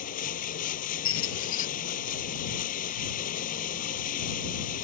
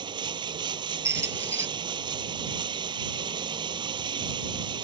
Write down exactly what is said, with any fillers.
(no speech)